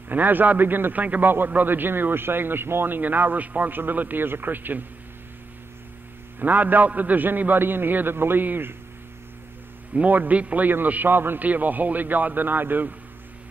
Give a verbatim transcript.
And as I begin to think about what Brother Jimmy was saying this morning and our responsibility as a Christian, and I doubt that there's anybody in here that believes more deeply in the sovereignty of a holy God than I do.